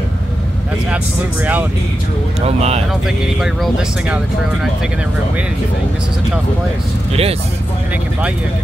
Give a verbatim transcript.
That's absolute reality. Oh my. I don't think anybody rolled this thing out of the trailer night thinking they were going to win anything. This is a tough place. It is. And it can bite you.